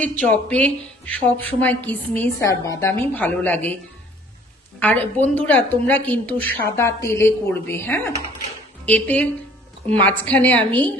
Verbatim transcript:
চপে সব সময় কিশমিশ আর বাদামই ভালো লাগে। আর বন্ধুরা তোমরা কিন্তু সাদা তেলে করবে, হ্যাঁ। এতে মাঝখানে আমি